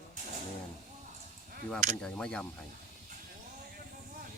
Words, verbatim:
แม่นที่ว่าเพิ่นจะมายำให้